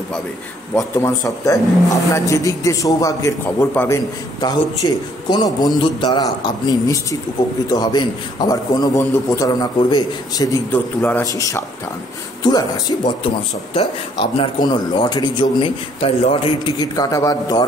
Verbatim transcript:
পাবে। বর্তমান সপ্তাহে আপনার যেদিক দিয়ে সৌভাগ্যের খবর পাবেন তা হচ্ছে কোনো বন্ধুর দ্বারা আপনি নিশ্চিত উপকৃত হবেন, আবার কোনো বন্ধু প্রতারণা করবে সেদিক দিয়ে তুলা রাশি সাবধান। তুলা রাশি বর্তমান সপ্তাহে আপনার কোনো লটারি যোগ নেই, তাই লটারির টিকিট কাটাবার দর